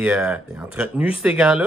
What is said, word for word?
Et, euh, j'ai entretenu ces gants-là.